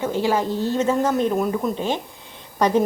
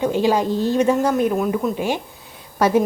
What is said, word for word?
ఇలా ఈ విధంగా మీరు వండుకుంటే పది